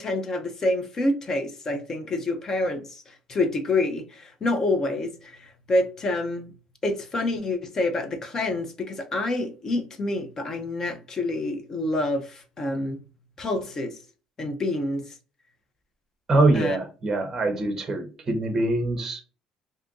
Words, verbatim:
tend to have the same food tastes, I think, as your parents to a degree. Not always, but um, it's funny you say about the cleanse, because I eat meat, but I naturally love um, pulses and beans. Oh, yeah. Uh, yeah, I do too. Kidney beans.